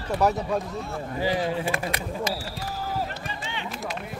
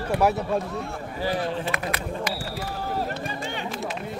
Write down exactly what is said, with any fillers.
많이 좀 봐주지.